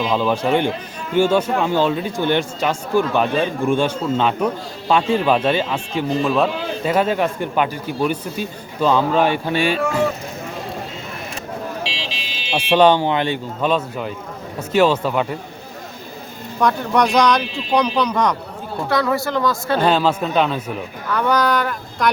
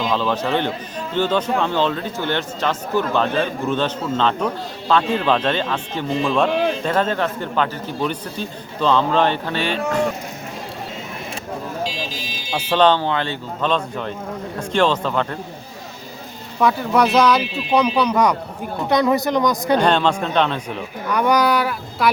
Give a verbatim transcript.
ভালোবাসা রইল। প্রিয় দর্শক, আমি অলরেডি চলে আসছি চাঁদপুর বাজার, গুরুদাসপুর নাটোর পাটির বাজারে। আজকে মঙ্গলবার, দেখা যাক আজকের পাটির কি পরিস্থিতি। তো আমরা এখানে, আসসালামু আলাইকুম, ভালো আছেন সবাই? কি অবস্থা পাটের? পাটের বাজার একটু কম কম ভাব, একটু টান হয়েছিল মাঝখানে। হ্যাঁ, মাঝখানে টান হয়েছিল। আবার